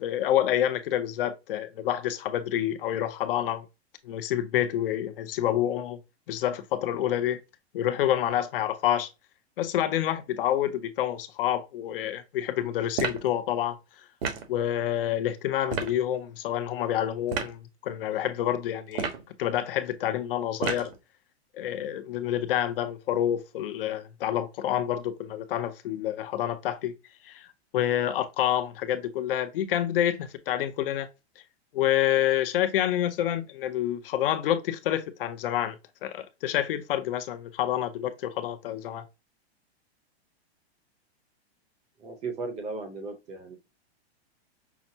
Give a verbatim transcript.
أول أيامنا كده بالذات إن الواحد يصحى بدري أو يروح حضانة، إنه يسيب البيت ويعني يسيب أبوه وأمه بالذات في الفترة الأولى دي، ويروح يقعد مع ناس ما يعرفهاش. بس بعدين الواحد بيتعود وبيكون صحاب و- ويحب المدرسين بتوعه طبعا، والاهتمام بيهم سواء إن هم بيعلموهم. كنا بحب برضه يعني كنت بدأت أحب التعليم من وأنا صغير، آه، من البداية بقى من الحروف وال- تعلم القرآن برضه كنا بنتعلم في الحضانة بتاعتي، وأرقام والحاجات دي كلها. دي كانت بدايتنا في التعليم كلنا. وشايف يعني مثلا إن الحضانات دلوقتي اختلفت عن زمان، فأنت شايف إيه الفرق مثلا من الحضانة دلوقتي والحضانة بتاعت زمان؟ هو في فرق طبعا دلوقتي يعني